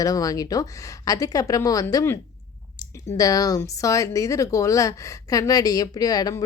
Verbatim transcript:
தடவை வாங்கிட்டோம். அதுக்கப்புறமா வந்து இந்த சா இந்த இது இருக்கும்ல கண்ணாடி எப்படியோ இடம்